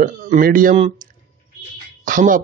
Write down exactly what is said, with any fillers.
medium हम